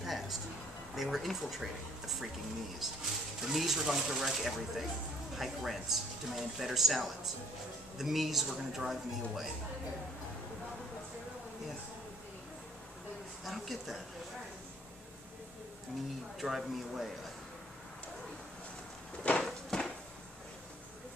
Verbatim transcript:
past. They were infiltrating the freaking Mies. The Mies were going to wreck everything, hike rents, demand better salads. The Mies were going to drive me away. Yeah. I don't get that. Me drive me away.